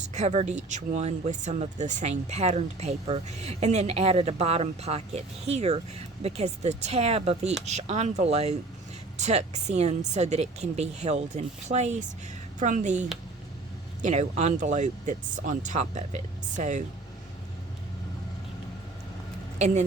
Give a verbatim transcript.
Covered each one with some of the same patterned paper, and then added a bottom pocket here because the tab of each envelope tucks in so that it can be held in place from the, you know, envelope that's on top of it. So, and then